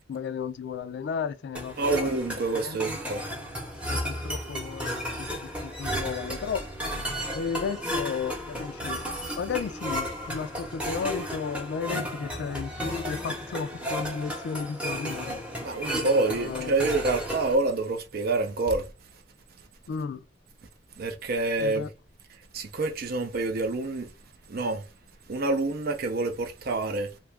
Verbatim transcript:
magari non ti vuole allenare, se ne va. Comunque questo è un po'. Però per il resto magari sì, l'aspetto teorico non è che sei infinito, infatti sono tutte le lezioni di teoria. Poi, cioè io in realtà ora dovrò spiegare ancora. Mm. Perché mm. siccome ci sono un paio di alunni, no, un'alunna che vuole portare